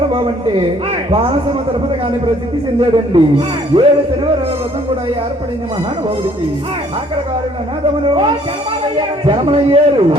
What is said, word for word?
అంటే పాసమ తిరుపతిగాని ప్రసిద్ధి చెందాడండి. ఏడు శనివారాల వ్రతం కూడా ఏర్పడింది మహానుభావుడికి. అక్కడ వారిన నాదములు జలమలయ్యారు.